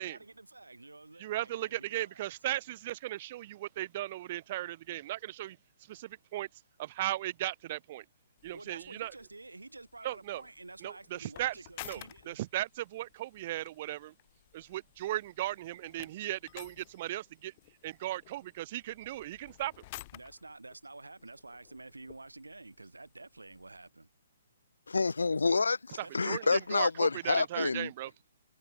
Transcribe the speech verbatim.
game. You have to look at the game because stats is just going to show you what they've done over the entirety of the game. Not going to show you specific points of how it got to that point. You know what I'm saying? You're not. No, no, no. The stats, no. The stats of what Kobe had or whatever is what Jordan guarding him, and then he had to go and get somebody else to get and guard Kobe because he couldn't do it. He couldn't stop him. That's not. That's not what happened. That's why I asked the man if he even watched the game because that definitely ain't what happened. What? Stop it. Jordan that's didn't guard Kobe that happened. entire game, bro.